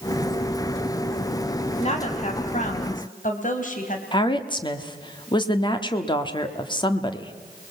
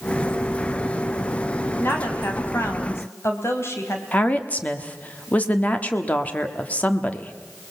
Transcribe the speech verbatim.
Nada had the crowns of those she had. Harriet Smith was the natural daughter of somebody.